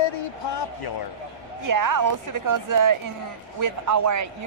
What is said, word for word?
Pretty popular. Yeah, also because uh, in with our